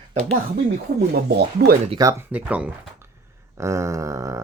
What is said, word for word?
แต่ว่าเขาไม่มีคู่มือมาบอกด้วยนะดิครับในกล่องอ่า